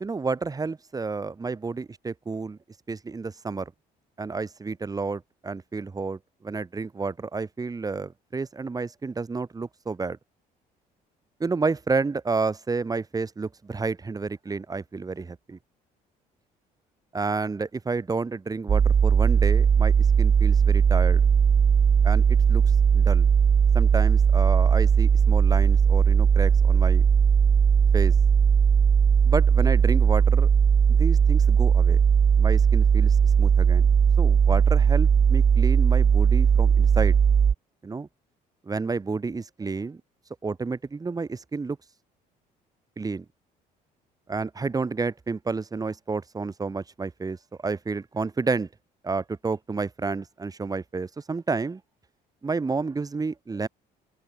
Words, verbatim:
You know, water helps uh, my body stay cool, especially in the summer. And I sweat a lot and feel hot. When I drink water, I feel uh, fresh and my skin does not look so bad. You know, my friend uh, say my face looks bright and very clean. I feel very happy. And if I don't drink water for one day, my skin feels very tired and it looks dull. Sometimes uh, I see small lines or you know cracks on my face. But when I drink water, these things go away. My skin feels smooth again. So water helps me clean my body from inside. You know, when my body is clean, so automatically you know my skin looks clean and I don't get pimples, you know, spots on so much my face. So I feel confident uh, to talk to my friends and show my face. So sometimes my mom gives me lemon